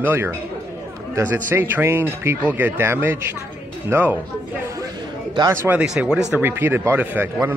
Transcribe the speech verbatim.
Familiar. Does it say trained people get damaged? No. That's why they say, what is the repeated bout effect? What